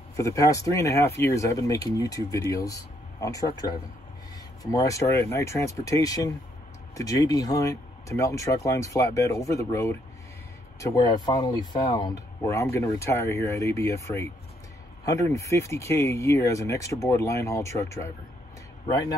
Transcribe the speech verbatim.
For the past three and a half years, I've been making YouTube videos on truck driving. From where I started at Knight Transportation, to J B Hunt, to Melton Truck Lines flatbed over the road, to where I finally found where I'm gonna retire here at A B F Freight. one hundred fifty K a year as an extra board line haul truck driver. Right now,